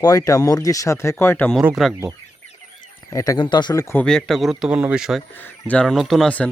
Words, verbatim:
কয়টা মুরগির সাথে কয়টা মোরগ রাখবো, এটা কিন্তু আসলে খুবই একটা গুরুত্বপূর্ণ বিষয়। যারা নতুন আছেন